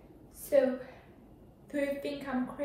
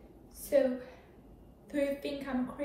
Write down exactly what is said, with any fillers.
So to think I'm crazy.